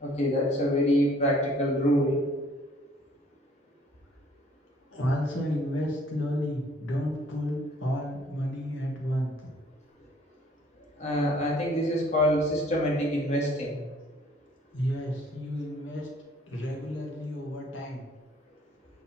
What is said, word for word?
Okay, that's a very practical rule. Also, invest slowly, don't pull all money at once. Uh, I think this is called systematic investing. Yes, you invest regularly over time.